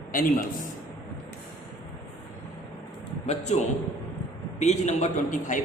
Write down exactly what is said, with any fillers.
Animals. बच्चों page number twenty five